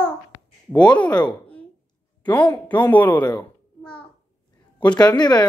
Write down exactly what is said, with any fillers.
Bore हो रहे हो? क्यों क्यों बोर हो रहे हो? कुछ कर नहीं रहे हो?